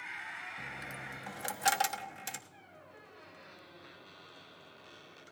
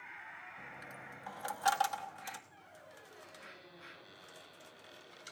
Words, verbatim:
(no speech)